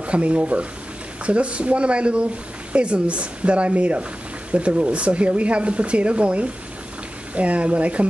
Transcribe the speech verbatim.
coming over. So just one of my little isms that I made up with the rules. So here we have the potato going, and when I come